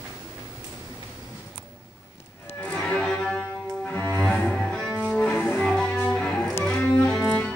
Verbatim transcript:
(no speech)